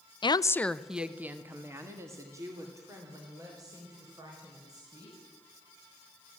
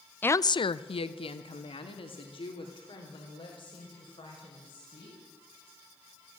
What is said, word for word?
"Answer," he again commanded, as the Jew with trembling lips seemed to be frightened to speak.